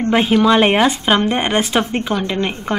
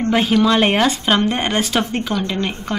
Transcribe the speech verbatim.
by Himalayas from the rest of the continent.